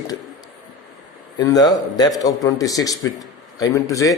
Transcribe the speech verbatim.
in the depth of twenty-six feet. I mean to say